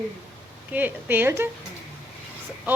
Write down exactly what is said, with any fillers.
ਕਿ ਤੇਲ 'ਚ